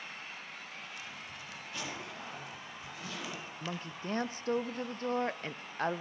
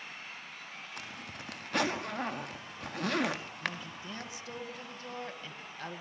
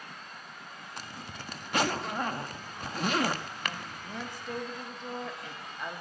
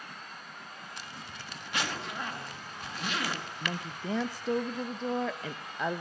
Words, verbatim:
Monkey danced over to the door and out of